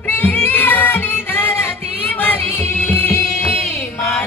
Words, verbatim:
प्रीति आणि धरतीवरी